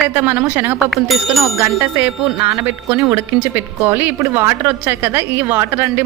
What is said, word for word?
అయితే మనము శనగపప్పును తీసుకొని ఒక గంట సేపు నానబెట్టుకొని ఉడికించి పెట్టుకోవాలి. ఇప్పుడు వాటర్ వచ్చాయి కదా, ఈ వాటర్ అండి